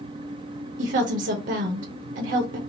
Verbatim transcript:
He felt himself bound and held